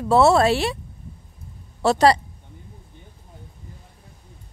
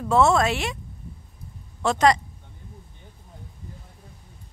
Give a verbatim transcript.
Boa aí? Ou tá...